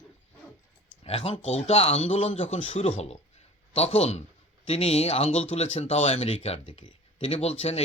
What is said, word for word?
এখন কোটা আন্দোলন যখন শুরু হলো তখন তিনি আঙ্গুল তুলেছেন তাও আমেরিকার দিকে। তিনি বলছেন